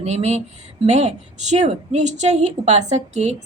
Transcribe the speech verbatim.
में मैं शिव निश्चय ही उपासक के